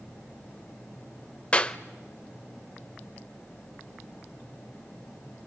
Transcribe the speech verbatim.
(no speech)